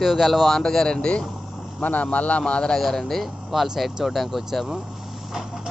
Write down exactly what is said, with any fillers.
Active గల owner గారండి, మన మల్లా మాదరా గారండి. వాళ్ళ సైట్ చూడడానికి వచ్చాము.